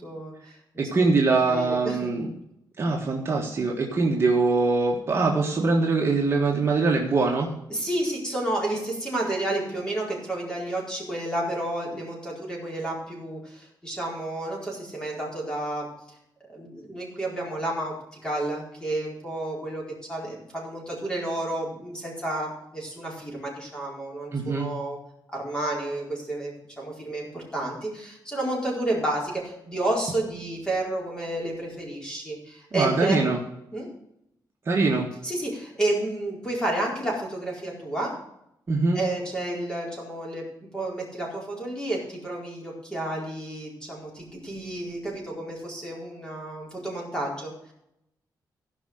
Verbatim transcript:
To E quindi esattamente. la mhmm, ah fantastico. E quindi devo p ah, posso prendere il ma il materiale buono? Sì, sì, sono gli stessi materiali più o meno che trovi dagli Occi, quelle là però le montature quelle là più diciamo non so se sei mai andato da ehm, noi qui abbiamo l'Ama Optical, che è un po' quello che c'ha le fanno montature loro, mhmm, senza nessuna firma diciamo, non Mh-mh. sono Armani, queste diciamo firme importanti. Sono montature basiche, di osso, di ferro, come le preferisci. E Ah, quelle carino. mh? Carino. Sì, sì, e, mhmm, puoi fare anche la fotografia tua, Mh-mh. ehm, c'è il diciamo le un po' metti la tua foto lì e ti provi gli occhiali, diciamo ti c ti capito, come fosse un un fotomontaggio.